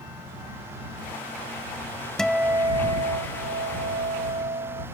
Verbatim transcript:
(no speech)